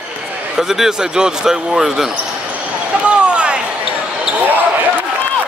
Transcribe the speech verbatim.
Because it did say Georgia State Warriors, didn't it? Come on!